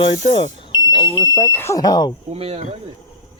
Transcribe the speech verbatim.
হয়তো অবস্থা খারাপ কমে যাবে